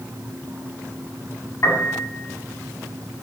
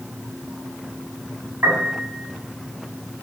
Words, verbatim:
(no speech)